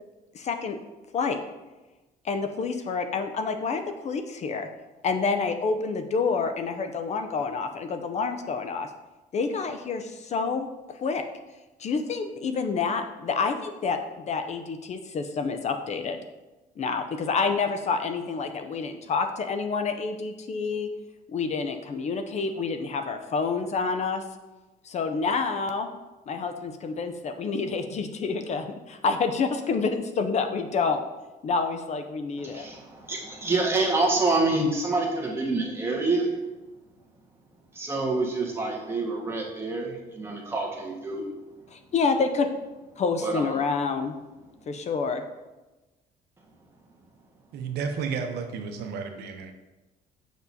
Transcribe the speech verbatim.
second flight. And the police were, I'm, I'm like, why are the police here? And then I opened the door and I heard the alarm going off. And I go, the alarm's going off. They got here so quick. Do you think even that, I think that that A D T system is updated now, because I never saw anything like that. We didn't talk to anyone at A D T. We didn't communicate. We didn't have our phones on us. So now my husband's convinced that we need A D T again. I had just convinced him that we don't. Now he's like, we need it. Yeah, and also, I mean, somebody could have been in the area. So it was just like they were right there, you know, the call came through. Yeah, they could post them um, around, for sure. You definitely got lucky with somebody being in